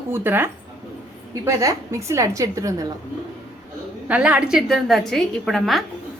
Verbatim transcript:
ஊற்றுறேன். இப்போ இதை மிக்சியில் அடித்து எடுத்துகிட்டு வந்துடலாம். நல்லா அடித்து எடுத்துட்டு வந்தாச்சு. இப்போ நம்ம